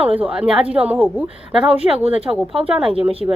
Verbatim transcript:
လို့ဆိုအများကြီးတော့မဟုတ်ဘူး၂၈၉၆ကိုဖောက်ချနိုင်ခြင်းမရှိဘဲ